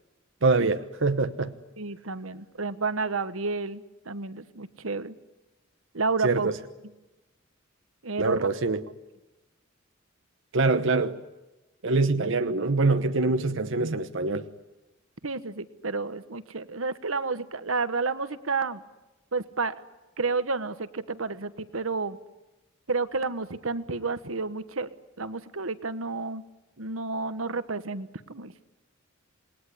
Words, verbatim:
Todavía. Y también, por ejemplo, Ana Gabriel, también es muy chévere. Laura Cierto, sí. Pausini, eh, Laura Roberto Pausini. Claro, claro. Él es italiano, ¿no? Bueno, aunque tiene muchas canciones en español. Sí, sí, sí, pero es muy chévere. O sea, es que la música, la verdad, la música, pues pa- creo yo, no sé qué te parece a ti, pero creo que la música antigua ha sido muy chévere. La música ahorita no, no, no representa, como dice.